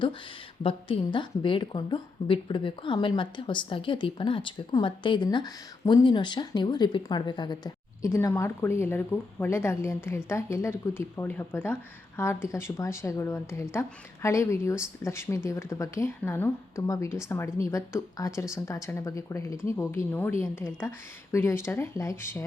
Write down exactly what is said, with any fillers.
ಭಕ್ತಿಯಿಂದ ಬೇಡಿಕೊಂಡು ಬಿಟ್ಬಿಡಬೇಕು. ಆಮೇಲೆ ಮತ್ತೆ ಹೊಸದಾಗಿ ಆ ದೀಪನ ಹಚ್ಚಬೇಕು. ಮತ್ತೆ ಇದನ್ನು ಮುಂದಿನ ವರ್ಷ ನೀವು ರಿಪೀಟ್ ಮಾಡಬೇಕಾಗತ್ತೆ. ಇದನ್ನು ಮಾಡ್ಕೊಳ್ಳಿ. ಎಲ್ಲರಿಗೂ ಒಳ್ಳೆಯದಾಗಲಿ ಅಂತ ಹೇಳ್ತಾ ಎಲ್ಲರಿಗೂ ದೀಪಾವಳಿ ಹಬ್ಬದ ಹಾರ್ದಿಕ ಶುಭಾಶಯಗಳು ಅಂತ ಹೇಳ್ತಾ, ಹಳೆ ವೀಡಿಯೋಸ್ ಲಕ್ಷ್ಮೀ ದೇವರದ ಬಗ್ಗೆ ನಾನು ತುಂಬ ವೀಡಿಯೋಸ್ನ ಮಾಡಿದ್ದೀನಿ. ಇವತ್ತು ಆಚರಿಸುವಂಥ ಆಚರಣೆ ಬಗ್ಗೆ ಕೂಡ ಹೇಳಿದ್ದೀನಿ, ಹೋಗಿ ನೋಡಿ ಅಂತ ಹೇಳ್ತಾ, ವಿಡಿಯೋ ಇಷ್ಟ ಆದರೆ ಲೈಕ್, ಶೇರ್